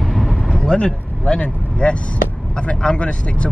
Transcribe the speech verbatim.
Lennon. Lennon, yes. I think I'm going to stick to